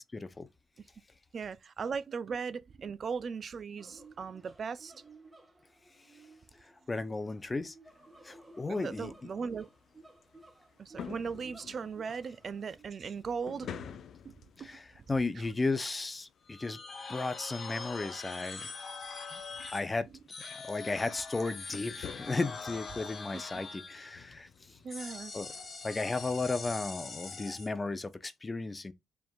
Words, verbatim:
It's beautiful. Yeah, I like the red and golden trees um the best. Red and golden trees. Oh, The the, y- the when the I'm sorry, when the leaves turn red and then and, and gold. no, you, you just you just brought some memories. I I had like I had stored deep deep within my psyche. Yeah. Uh, Like I have a lot of uh, of these memories of experiencing